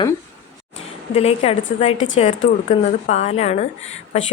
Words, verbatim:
ഇതിലേക്ക് അടുത്തതായിട്ട് ചേർത്ത് കൊടുക്കുന്നത് പാലാണ്. പശു